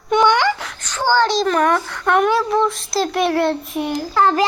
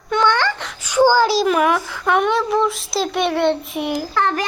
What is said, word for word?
মা সরি মা, আমি বুঝতে পেরেছি। তবে